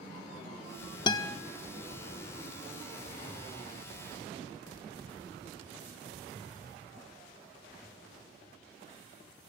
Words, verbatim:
(no speech)